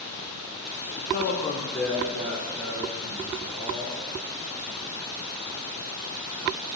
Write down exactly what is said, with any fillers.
Telephone's dead.